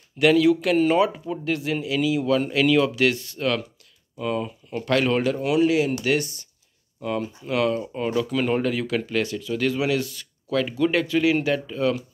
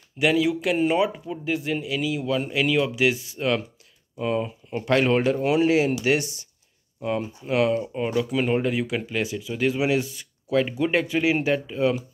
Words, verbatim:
then you cannot put this in any one any of this uh, uh, file holder. Only in this um, uh, document holder you can place it. So this one is quite good actually in that um,